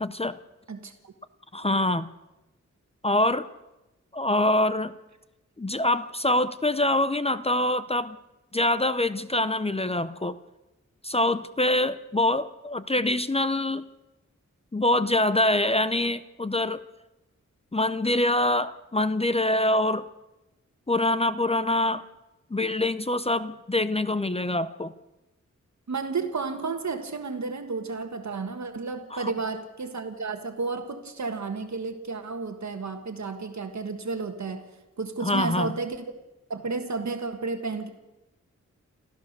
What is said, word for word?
अच्छा। अच्छा। हाँ। और और ज, आप साउथ पे जाओगी ना तो तब ज्यादा वेज खाना मिलेगा आपको। साउथ पे बहुत ट्रेडिशनल बहुत ज्यादा है, यानी उधर मंदिर या मंदिर है और पुराना पुराना बिल्डिंग्स वो सब देखने को मिलेगा आपको। मंदिर कौन कौन से अच्छे मंदिर हैं, दो चार बताना, मतलब परिवार के साथ जा सको। और कुछ चढ़ाने के लिए क्या होता है वहां पे जाके, क्या क्या रिचुअल होता है? कुछ कुछ हाँ में ऐसा हाँ। होता है कि कपड़े, सभ्य कपड़े पहन